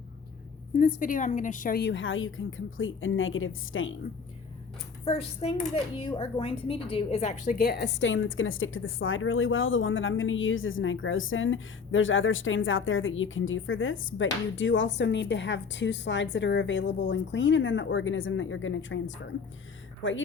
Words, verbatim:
In this video, I'm going to show you how you can complete a negative stain. First thing that you are going to need to do is actually get a stain that's going to stick to the slide really well. The one that I'm going to use is nigrosin. There's other stains out there that you can do for this, but you do also need to have two slides that are available and clean, and then the organism that you're going to transfer. What you